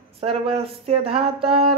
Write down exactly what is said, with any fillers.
सर्वस्य धाता